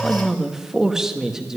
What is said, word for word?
try not to force me to do